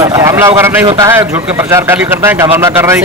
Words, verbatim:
हमला वगैरह नहीं होता है, झूठ के प्रचार खाली करते हैं, घमंड कर रहे हैं।